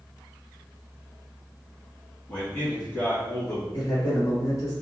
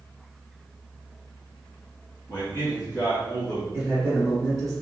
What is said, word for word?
When it has got hold of It had been a momentous